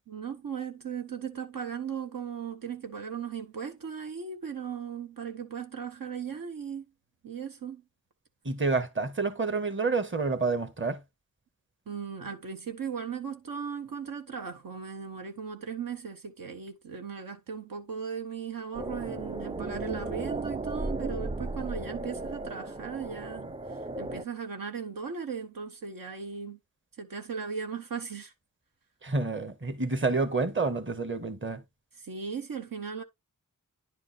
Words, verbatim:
No, pues tú, tú te estás pagando como tienes que pagar unos impuestos ahí, pero para que puedas trabajar allá y, y eso. ¿Y te gastaste los cuatro mil dólares o solo era para demostrar? Mm, al principio igual me costó encontrar trabajo, me demoré como tres meses, así que ahí te- me gasté un poco de mis ahorros en, en pagar el arriendo y todo, pero después cuando ya empiezas a trabajar, ya empiezas a ganar en dólares, entonces ya ahí se te hace la vida más fácil. ¿Y te salió cuenta o no te salió cuenta? Sí, sí, al final.